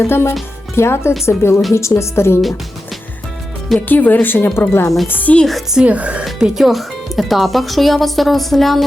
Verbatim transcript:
П'яте – це біологічне старіння. Які вирішення проблеми? В всіх цих п'ятьох етапах, що я вас розглянула,